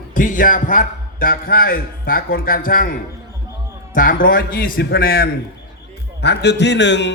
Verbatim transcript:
ทิยาพัฒน์จากค่ายสากลการช่างสามร้อยยี่สิบคะแนนฐานจุดที่หนึ่ง